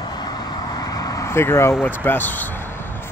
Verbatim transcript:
figure out what's best